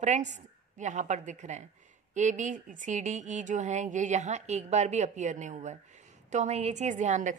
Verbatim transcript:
Friends यहाँ पर दिख रहे हैं A B C D E जो हैं ये यहाँ एक बार भी अपीयर नहीं हुआ है। तो हमें ये चीज़ ध्यान रख